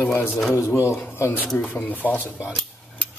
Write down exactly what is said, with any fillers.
Otherwise the hose will unscrew from the faucet body.